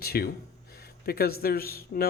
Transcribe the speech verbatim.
two, because there's no